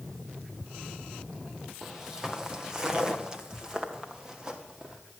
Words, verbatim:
(no speech)